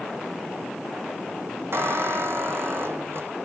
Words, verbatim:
(no speech)